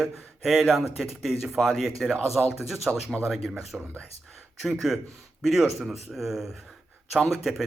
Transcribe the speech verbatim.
heyelanı tetikleyici faaliyetleri azaltıcı çalışmalara girmek zorundayız. Çünkü biliyorsunuz Çamlıktepe